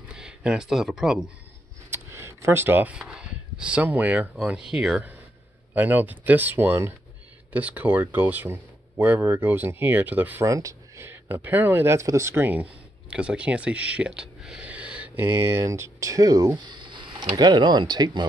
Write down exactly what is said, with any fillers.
and I still have a problem. First off, somewhere on here, I know that this one, this cord goes from wherever it goes in here to the front, and apparently that's for the screen, because I can't say shit. And two, I got it on tape mode.